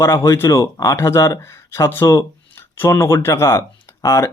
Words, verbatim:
করা হয়েছিল আট হাজার সাতশো চুয়ান্ন কোটি টাকা। আর